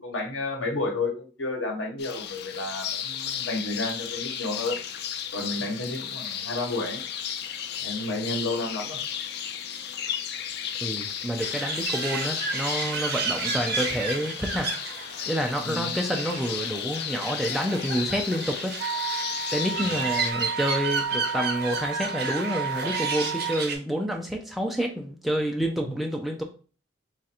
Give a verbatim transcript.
Cũng đánh, a, mấy buổi thôi, cũng chưa dám đánh nhiều bởi vì là vẫn dành thời gian cho tennis nhiều hơn. Còn mình đánh tennis cũng khoảng hai ba buổi ấy, đánh mấy anh em lâu năm lắm rồi. Thì mà được cái đánh pickleball á, nó nó vận động toàn cơ thể thích ha. Nghĩa là nó nó cái sân nó vừa đủ nhỏ để đánh được nhiều set liên tục á. Tennis mà chơi được tầm một hai set là đuối rồi, mà pickleball cứ chơi bốn năm set, sáu set chơi liên tục liên tục liên tục.